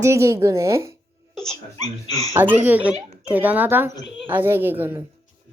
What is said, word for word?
아재 개그네. 아재 개그 대단하다. 아재 개그는.